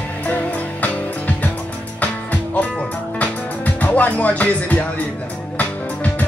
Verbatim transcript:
Up front. One more Jay-Z and leave that.